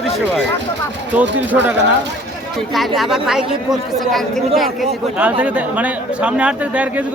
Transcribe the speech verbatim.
চৌত্রিশশো টাকা না আবার বাইকে কাল থেকে মানে সামনে হাট থেকে দেড় কেজি